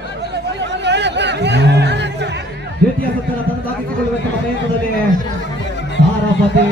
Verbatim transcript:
ದ್ವಿತೀಯ ಸುತ್ತಿನ ತಂದಾಗಿಸಿಕೊಳ್ಳುವ ಸಮಯದಲ್ಲಿ ತಾರಾಪತಿ